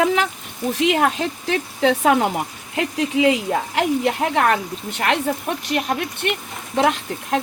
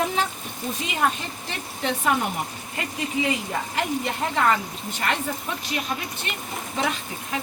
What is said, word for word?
وفيها حته صنمه، حته ليا، اي حاجه عندك. مش عايزه تحطي يا حبيبتي براحتك.